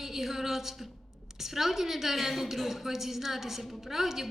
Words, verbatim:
Ігород справді недаремний друг, хоч зізнатися по правді,